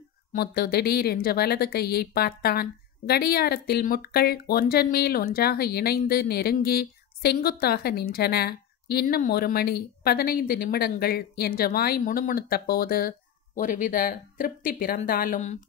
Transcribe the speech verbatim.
முத்து திடீரென்று வலது கையை பார்த்தான். கடியாரத்தில் முட்கள் ஒன்றன் மேல் ஒன்றாக இணைந்து நெருங்கி செங்குத்தாக நின்றன. இன்னும் ஒரு மணி பதினைந்து நிமிடங்கள் என்ற வாய் முணுமுணுத்த போது ஒருவித திருப்தி பிறந்தாலும்